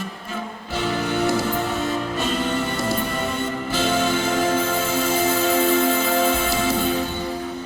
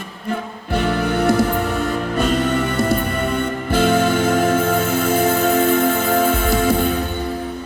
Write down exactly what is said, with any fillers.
(no speech)